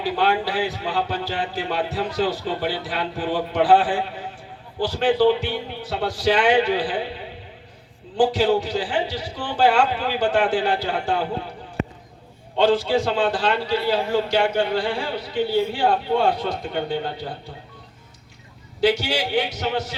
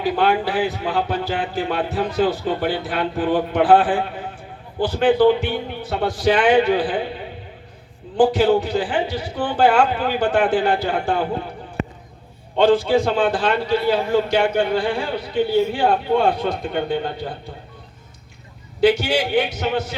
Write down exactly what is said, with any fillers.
Demand है इस महापंचायत के माध्यम से, उसको बड़े ध्यान पूर्वक पढ़ा है। उसमें दो तीन समस्याएं जो है मुख्य रूप से है, जिसको मैं आपको भी बता देना चाहता हूं, और उसके समाधान के लिए हम लोग क्या कर रहे हैं उसके लिए भी आपको आश्वस्त कर देना चाहता हूं। देखिए, एक समस्या